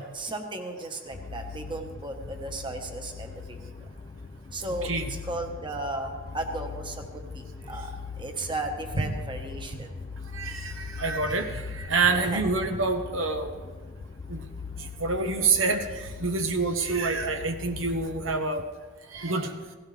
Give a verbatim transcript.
something just like that. They don't put the soy sauce and the vinegar. So it's Okay. called the adobo sa puti. Uh, it's a different variation. I got it. And have you heard about uh, whatever you said? Because you also, I, I I think you have a good